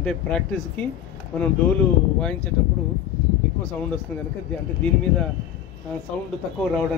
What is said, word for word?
అంటే ప్రాక్టీస్కి మనం డోలు వాయించేటప్పుడు ఎక్కువ సౌండ్ వస్తుంది కనుక అంటే దీని మీద సౌండ్ తక్కువ రావడానికి